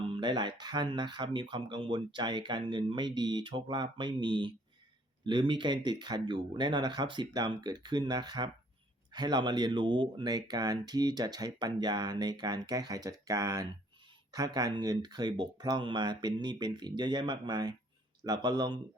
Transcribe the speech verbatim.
หลายๆท่านนะครับมีความกังวลใจการเงินไม่ดีโชคลาภไม่มีหรือมีเกณฑ์ติดขัดอยู่แน่นอนนะครับสิบดำเกิดขึ้นนะครับให้เรามาเรียนรู้ในการที่จะใช้ปัญญาในการแก้ไขจัดการถ้าการเงินเคยบกพร่องมาเป็นหนี้เป็นสินเยอะแยะมากมายเราก็ลอง